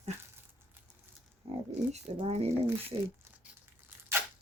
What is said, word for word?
Happy Easter, Bonnie. Let me see.